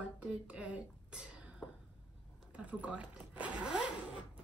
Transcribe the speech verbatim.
I did it, I forgot.